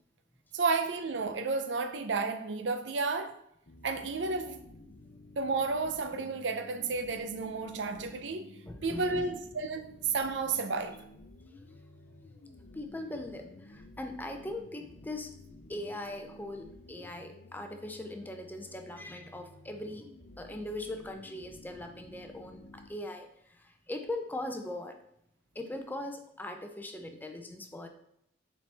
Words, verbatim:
So I feel no, it was not the dire need of the hour. And even if tomorrow somebody will get up and say there is no more ChatGPT, people will still somehow survive. People will live. And I think th- this ai whole ai artificial intelligence development of every uh, individual country is developing their own ai. It will cause war. It will cause artificial intelligence war.